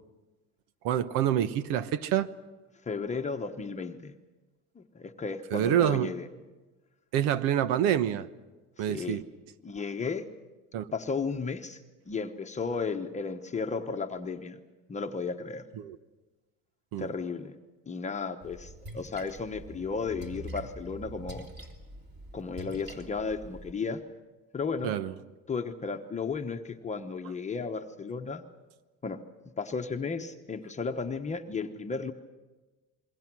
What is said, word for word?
¿Cuándo, ¿cuándo me dijiste la fecha? Febrero dos mil veinte. Es que es Febrero cuando llegué. Es la plena pandemia, me sí. decís. Llegué, claro. Pasó un mes y empezó el, el encierro por la pandemia. No lo podía creer. Mm. Terrible. Y nada, pues, o sea, eso me privó de vivir Barcelona como, como yo lo había soñado y como quería. Pero bueno, claro. tuve que esperar. Lo bueno es que cuando llegué a Barcelona, bueno, pasó ese mes, empezó la pandemia y el primer